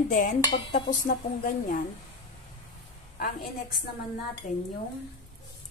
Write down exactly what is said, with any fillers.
Then, pagtapos na pong ganyan, ang i-next naman natin yung